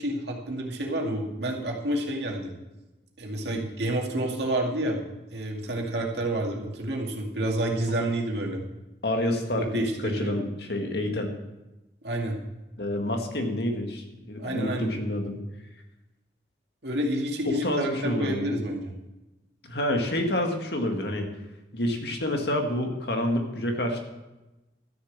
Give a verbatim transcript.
Ki hakkında bir şey var mı? Ben aklıma şey geldi. E, mesela Game of Thrones'ta vardı ya, e, bir tane karakter vardı. Hatırlıyor musun? Biraz daha gizemliydi böyle. Arya Stark'ı işte kaçıran şey eğiten. Aynen. E, maske mi neydi? İşte, aynen aynen. Şimdi adı. Öyle ilgi çekici bir karakter koyabiliriz bence. Ha şey tarzı bir şey olabilir. Hani geçmişte mesela bu karanlık güce karşı